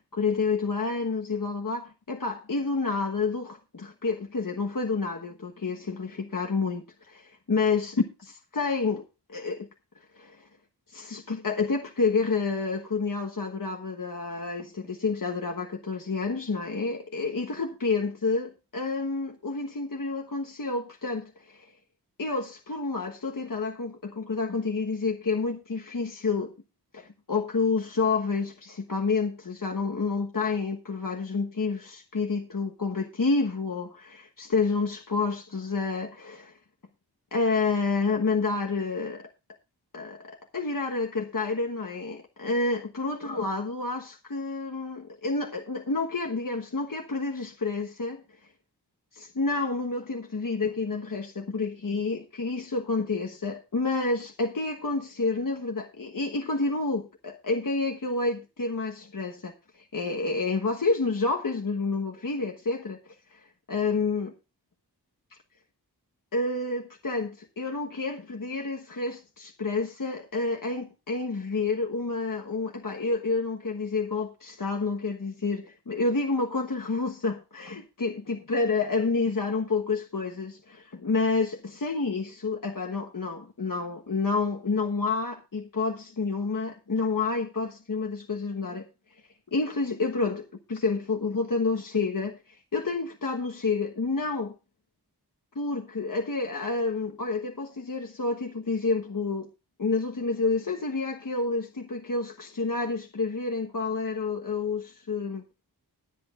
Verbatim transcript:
quarenta e oito anos e blá blá blá. Epá, e do nada, do, de repente, quer dizer, não foi do nada, eu estou aqui a simplificar muito, mas se tem, se, até porque a guerra colonial já durava da, em setenta e cinco, já durava há catorze anos, não é? E de repente um, o vinte e cinco de Abril aconteceu, portanto, eu, se por um lado estou tentada a concordar contigo e dizer que é muito difícil, ou que os jovens, principalmente, já não, não têm, por vários motivos, espírito combativo, ou estejam dispostos a, a mandar, a, a virar a carteira, não é? Por outro lado, acho que não quero, digamos, não quero perder a esperança, se não no meu tempo de vida, que ainda me resta por aqui, que isso aconteça, mas até acontecer, na verdade, e, e continuo, em quem é que eu hei de ter mais esperança? É, é em vocês, nos jovens, no, no meu filho, etcétera. Um, uh, portanto, eu não quero perder esse resto de esperança uh, em, em ver uma... Um, epá, eu, eu não quero dizer golpe de Estado, não quero dizer... Eu digo uma contra-revolução, tipo, para amenizar um pouco as coisas, mas sem isso, epá, não, não, não, não, não há hipótese nenhuma, não há hipótese nenhuma das coisas mudarem. Infeliz, eu, pronto, por exemplo, voltando ao Chega, eu tenho votado no Chega, não porque, até, um, olha, até posso dizer só a título de exemplo, nas últimas eleições havia aqueles, tipo aqueles questionários para verem qual eram os... Um,